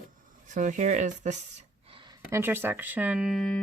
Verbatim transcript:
So here is this intersection.